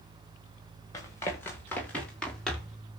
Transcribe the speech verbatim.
(no speech)